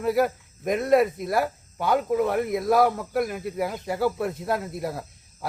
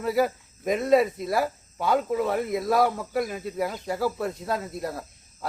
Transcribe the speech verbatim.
வெள்ளை அரிசியில் பால் கொடுவாருன்னு எல்லா மக்கள் நினச்சிட்டு இருக்காங்க. சிகப்பு அரிசி தான் நினச்சிக்கிறாங்க.